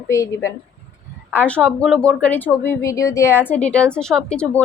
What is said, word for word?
পেয়ে দিবেন। আর সবগুলো বোরকারি ছবি ভিডিও দেওয়া আছে, ডিটেলসে সব কিছু